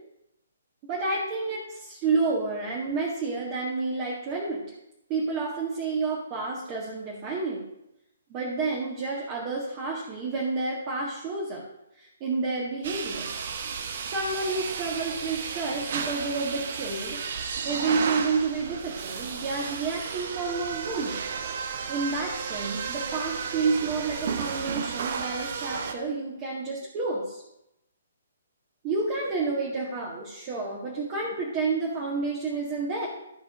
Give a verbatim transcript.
But I think it's slower and messier than we like to admit. People often say your past doesn't define you, but then judge others harshly when their past shows up in their behavior. Someone who struggles with trust because they were betrayed isn't proven to be difficult, they are reacting from a wound. In that sense, the past feels more like a foundation than a chapter you can just close. You can renovate a house, sure, but you can't pretend the foundation isn't there.